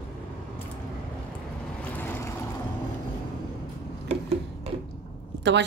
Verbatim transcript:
Então, a